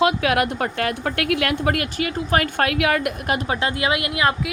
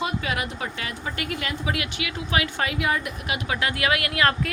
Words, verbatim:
बहुत प्यारा दुपट्टा है। दुपट्टे की लेंथ बड़ी अच्छी है, टू पॉइंट फाइव यार्ड का दुपट्टा दिया हुआ है, यानी आपके